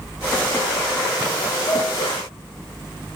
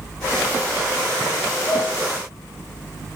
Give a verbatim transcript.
(no speech)